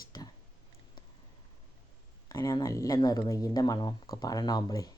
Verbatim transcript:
ഇഷ്ടമാണ്. അതിനാ നല്ല നെറുനെയ്യിൻ്റെ മണം ഒക്കെ പാടുണ്ടാവുമ്പോഴേ